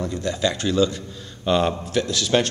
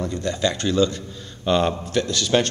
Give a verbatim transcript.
I'll give that factory look. Uh, the suspension